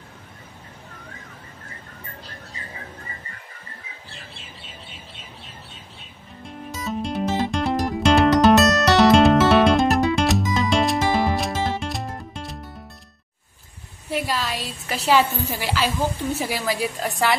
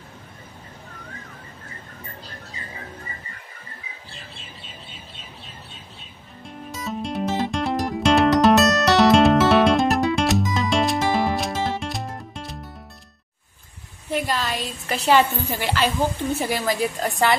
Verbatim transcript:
हे गाईज, कसे आहात तुम्ही सगळे? आय होप तुम्ही सगळे मजेत असाल.